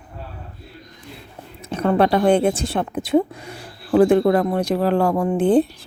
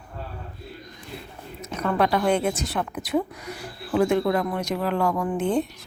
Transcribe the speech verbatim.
এখন বাটা হয়ে গেছে সব কিছু, হলুদের গুঁড়া, মরিচের গুঁড়া, লবণ দিয়ে